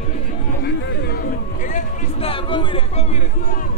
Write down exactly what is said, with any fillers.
Go with it, go with it.